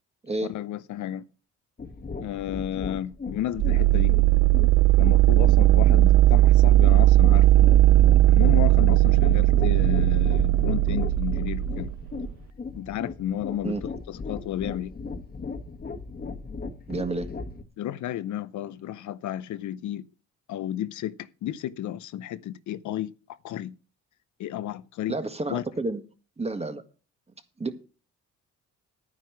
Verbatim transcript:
اقول ايه؟ لك بس حاجه. آه بمناسبه الحته دي، كان مطلوب اصلا في واحد بتاع واحد صاحبي انا اصلا عارفه. المهم هو كان اصلا شغال فرونت اند انجينير وكده. انت عارف ان هو لما مم. بيطلب تاسكات هو بيعمل ايه؟ بيعمل ايه؟ بيروح لاقي دماغه خلاص، بيروح حاطط على شات جي بي تي او ديب سيك. ديب سيك ده اصلا حته اي اي عبقري، اي اي لا عبقري. بس انا و... اعتقد إن- لا لا لا دي